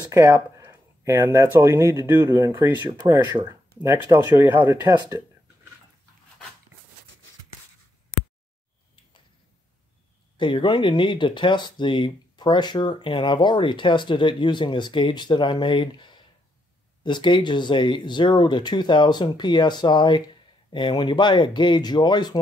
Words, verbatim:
cap, and that's all you need to do to increase your pressure. Next, I'll show you how to test it. Okay, you're going to need to test the pressure, and I've already tested it using this gauge that I made. This gauge is a zero to two thousand P S I, and when you buy a gauge, you always want